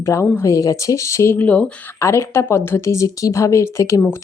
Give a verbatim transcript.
brown হয়ে গেছে সেইগুলো আরেকটা পদ্ধতি যে কিভাবে এর থেকে মুক্তি